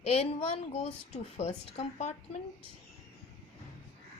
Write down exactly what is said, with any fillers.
N one goes to first compartment.